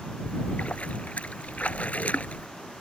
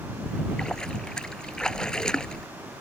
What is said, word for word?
(no speech)